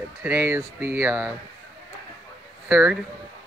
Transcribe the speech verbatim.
Today is the uh, third